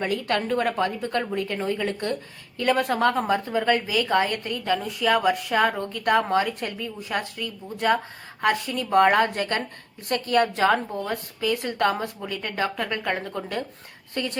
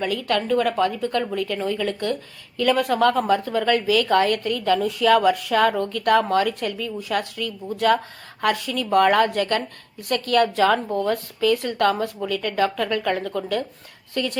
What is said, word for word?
வலி, தண்டுவட பாதிப்புகள் உள்ளிட்ட நோய்களுக்கு இலவசமாக மருத்துவர்கள் வே காயத்ரி, தனுஷ்யா, வர்ஷா, ரோகிதா, மாரிச்செல்வி, உஷாஸ்ரீ, பூஜா, ஹர்ஷினி, பாலா, ஜெகன், இசக்கியா, ஜான் போவஸ், பேசில் தாமஸ் உள்ளிட்ட டாக்டர்கள் கலந்து கொண்டு சிகிச்சை